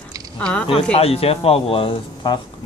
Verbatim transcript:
啊，因为他以前放过他。